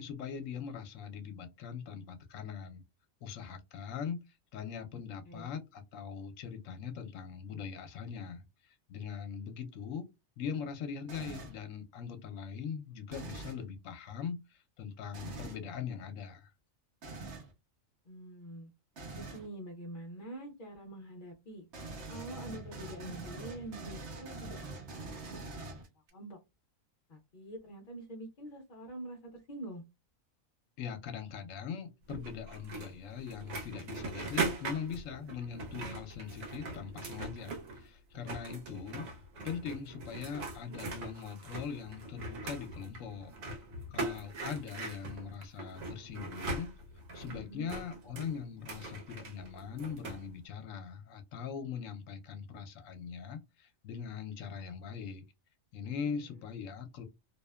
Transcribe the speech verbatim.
supaya dia merasa dilibatkan tanpa tekanan. Usahakan tanya pendapat Oke. atau ceritanya tentang budaya asalnya. Dengan begitu, dia merasa dihargai dan anggota lain juga bisa lebih paham tentang perbedaan yang ada. Hmm, terus nih, bagaimana cara menghadapi kalau ada perbedaan budaya yang justru tidak menyatukan anggota kelompok, tapi ternyata bisa bikin seseorang merasa tersinggung? Ya, kadang-kadang perbedaan budaya yang tidak disadari memang bisa menyentuh hal sensitif tanpa sengaja. Karena itu, penting supaya ada ruang ngobrol yang terbuka di kelompok. Kalau ada yang merasa tersinggung, sebaiknya orang yang merasa tidak nyaman berani bicara atau menyampaikan perasaannya dengan cara yang baik. Ini supaya